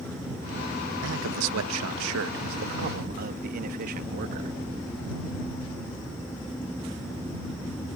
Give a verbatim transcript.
The back of the sweatshop shirt is the problem of the inefficient worker.